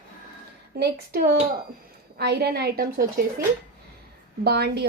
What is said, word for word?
next iron items వచ్చేసి బాండి